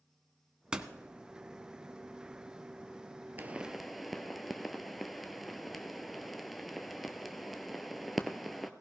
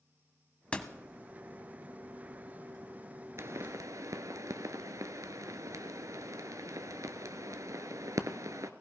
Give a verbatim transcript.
(no speech)